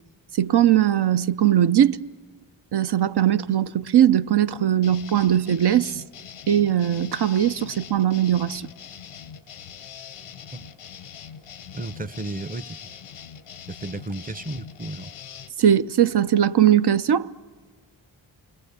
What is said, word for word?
C'est comme, euh, c'est comme l'audit, euh, ça va permettre aux entreprises de connaître euh, leurs points de faiblesse et euh, travailler sur ces points d'amélioration. Ah, donc tu as fait, les... ouais, t'as fait de la communication du coup alors. C'est c'est ça, c'est de la communication.